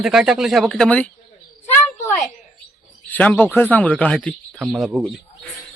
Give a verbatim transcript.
काय टाकलं शा बकेटामध्ये? शॅम्पू आहे. शॅम्पू खरं सांग बरं काय ती? थांब मला बघू दे.